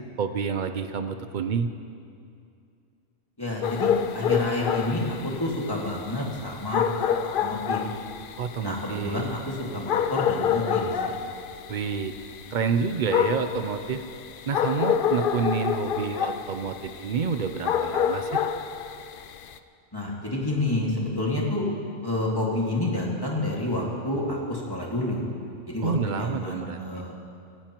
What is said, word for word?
hobi yang lagi kamu tekuni? Ya, jadi akhir-akhir ini aku tuh suka banget sama otomotif. Nah, kebetulan Otomotif. aku suka motor dan mobil sih. Wih, keren juga ya otomotif. Nah, kamu nekunin hobi otomotif ini udah berapa lama sih? Nah, jadi gini, sebetulnya tuh eh, hobi ini datang dari waktu aku sekolah dulu. Jadi Oh, waktu udah lama zaman dong berarti.